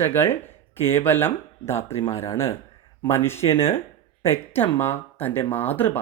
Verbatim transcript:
സൃഷ്ടകൾ കേവലം ധാത്രിമാരാണ്. മനുഷ്യന് പെറ്റമ്മ തൻ്റെ മാതൃഭാഷ